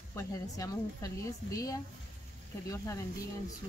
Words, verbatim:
pues les deseamos un feliz día, que Dios la bendiga en su